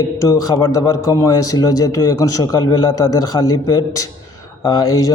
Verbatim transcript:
একটু খাবার দাবার কম হয়েছিল, যেহেতু এখন সকালবেলা তাদের খালি পেট, এই